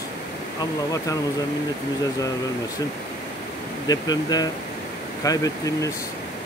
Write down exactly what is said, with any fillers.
Allah vatanımıza, milletimize zarar vermesin. Depremde kaybettiğimiz